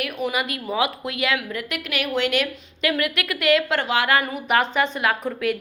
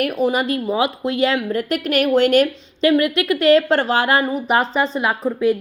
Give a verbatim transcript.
ਉਹਨਾਂ ਦੀ ਮੌਤ ਹੋਈ ਹੈ। ਮ੍ਰਿਤਕ ਨੇ ਹੋਏ ਨੇ ਤੇ ਮ੍ਰਿਤਕ ਦੇ ਪਰਿਵਾਰਾਂ ਨੂੰ ਦਸ ਦਸ ਲੱਖ ਰੁਪਏ